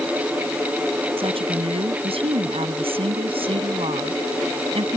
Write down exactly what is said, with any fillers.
Such a canoe is hewn out of a single cedar log and